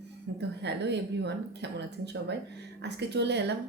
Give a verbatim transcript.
তো hello everyone, কেমন আছেন সবাই? আজকে চলে এলাম